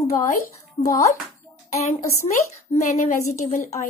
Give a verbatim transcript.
boy ball and उसमें मैंने vegetable oil